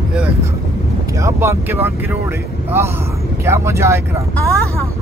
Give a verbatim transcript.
ये देखो क्या बांके बांके रोड है, आह क्या मजा आए करा।